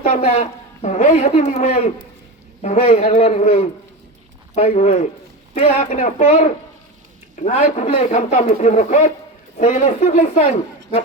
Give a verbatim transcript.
Tama, way hati mi way, way harlan way, way way. Dia kena por, naik kublai kamtam di timur kot, saya lesuk lesan.